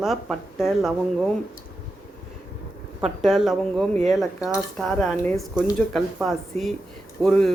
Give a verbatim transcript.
பட்டை லவங்கம் பட்டை லவங்கம் ஏலக்காய் ஸ்டார் ஆனிஸ் கொஞ்சம் கல்பாசி ஒரு